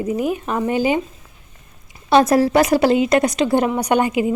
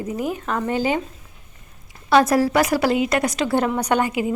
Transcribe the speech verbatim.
ಇದೀನಿ. ಆಮೇಲೆ ಸ್ವಲ್ಪ ಸ್ವಲ್ಪ ಲೈಟಾಗಿ ಅಷ್ಟು ಗರಂ ಮಸಾಲ ಹಾಕಿದ್ದೀನಿ.